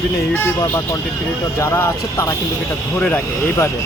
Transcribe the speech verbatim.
বিভিন্ন ইউটিউবার বা content creator যারা আছে তারা কিন্তু এটা ধরে রাখে এইভাবে।